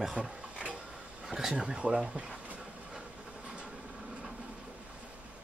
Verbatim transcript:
Mejor. Casi no ha mejorado.